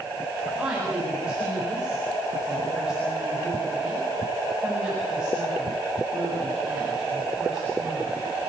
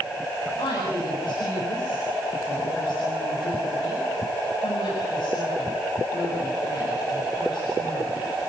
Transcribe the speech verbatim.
Finally, the proceedings for the first Sunday of Labor Day, coming up this Sunday, will be held in person only.